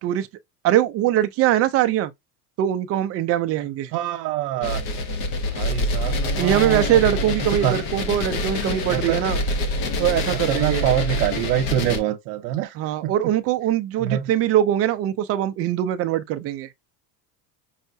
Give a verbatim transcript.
Tourist, अरे वो लड़कियां हैं ना सारियां, तो उनको हम इंडिया में ले आएंगे। हाँ इंडिया में वैसे लड़कों की कमी, लड़कों को लड़कियों की कमी पड़ रही है ना, तो ऐसा कर रहे हैं। पावर निकाली भाई तूने बहुत ज्यादा ना। हाँ और उनको उन जो जितने भी लोग होंगे ना उनको सब हम हिंदू में कन्वर्ट कर देंगे।